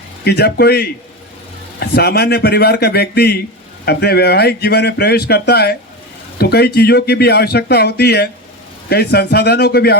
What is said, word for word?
कि जब कोई सामान्य परिवार का व्यक्ति अपने वैवाहिक जीवन में प्रवेश करता है तो कई चीज़ों की भी आवश्यकता होती है, कई संसाधनों की भी